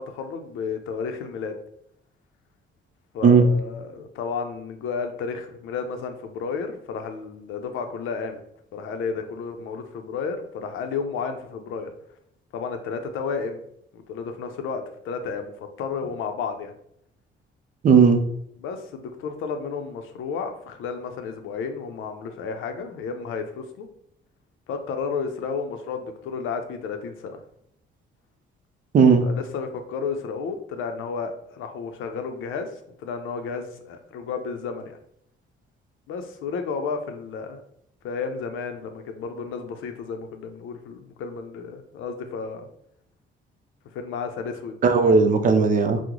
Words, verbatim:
التخرج بتواريخ الميلاد. امم. فطبعا جو قال تاريخ ميلاد مثلا فبراير، فراح الدفعة كلها قامت، فراح قال ايه ده كله مولود في فبراير، فراح قال يوم معين في فبراير. طبعا التلاتة توائم واتولدوا في نفس الوقت، في التلاتة قاموا فاضطروا يبقوا مع بعض يعني. امم. بس الدكتور طلب منهم مشروع في خلال مثلا اسبوعين وهم ما عملوش اي حاجة، يا اما هيتفصلوا. فقرروا يسرقوا مشروع الدكتور اللي قعد فيه تلاتين سنة. امم. فلسه بيفكروا يسرقوه، طلع ان هو راحوا شغلوا الجهاز، طلع ان هو جهاز رجوع بالزمن يعني. بس ورجعوا بقى في ال... في ايام زمان لما كانت برضو الناس بسيطة زي ما كنا بنقول في المكالمة اللي- قصدي في في فيلم عسل اسود. اول المكالمة دي اه